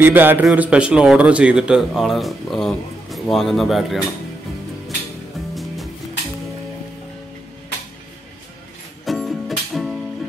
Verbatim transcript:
ഈ ബാറ്ററി ഒരു special order ചെയ്തിട്ട് ആണ് വാങ്ങുന്ന ബാറ്ററിയാണ്.